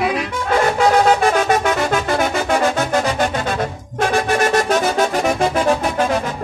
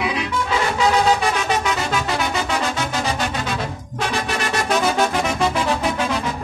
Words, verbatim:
(no speech)